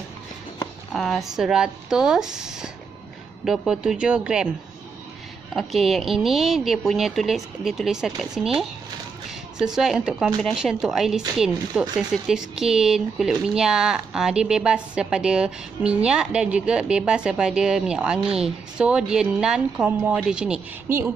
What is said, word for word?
uh, seratus dua puluh tujuh gram. Okey, yang ini dia punya tulis dia tulisan kat sini sesuai untuk combination untuk oily skin, untuk sensitive skin, kulit minyak. Uh, dia bebas daripada minyak dan juga bebas daripada minyak wangi. So dia non comedogenic. Ni